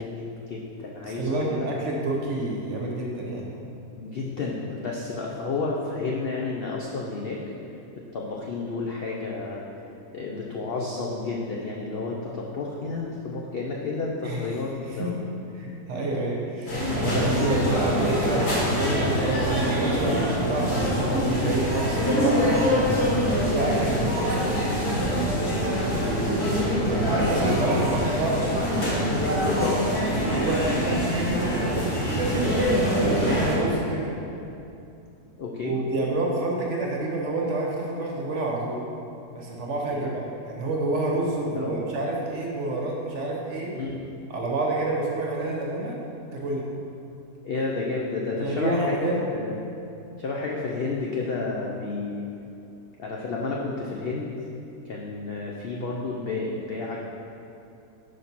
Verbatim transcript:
جامد جدًا، بس خلّي عايز بالك أقول الأكل التركي جامد جدًا يعني. جدًا، بس بقى فهو فهّمنا يعني إن أصلًا هناك الطباخين دول حاجة آآ بتُعظّم جدًا، يعني اللي هو أنت طبّاخ! إيه ده أنت طبّاخ! كإنّك كده أنت صيّاد أو أيوه، أيوه. أنا عندي والدتي على فكرة يعني هي مثلًا بتعرف تطبخ أكل حلو خالص، اللي هو بتبقى أكل خفيف أصلًا. يعني عارفة ساعات لو أنا باطبخ بيبقى رُز كده أوكي. وبيعملوها بخلطة كده غريبة، اللي هو أنت عارف تاخد واحدة تاكلها على طول، بس طعمها حلو بقى، يعني هو جواها رز وجواه آه. مش عارف إيه، بهارات مش عارف إيه، إمم. على بعض كده مسحوب عليها ليمونة وتاكلها. إيه ده، ده جامد ده ده ده يعني شبه هي حاجة في حرفيًا ال شبه حاجة في الهند كده بي أنا في لمّا أنا كنت في الهند كان في برضه الب الباعة